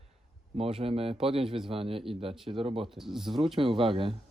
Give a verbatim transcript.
możemy podjąć wyzwanie i dać się do roboty. Zwróćmy uwagę,